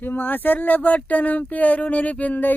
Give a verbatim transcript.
మాసర్ల పట్టణం పేరు నిలిపిందయ్యా.